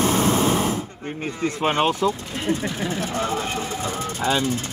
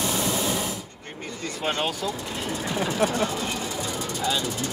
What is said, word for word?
We missed this one also. And